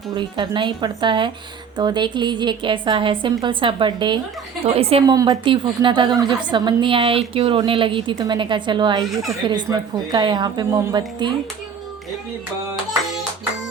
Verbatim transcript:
पूरी करना ही पड़ता है। तो देख लीजिए कैसा है सिंपल सा बर्थडे। तो इसे मोमबत्ती फूकना था तो मुझे समझ नहीं आया क्यों रोने लगी थी, तो मैंने कहा चलो आइए, तो फिर इसने फूका यहाँ पे मोमबत्ती।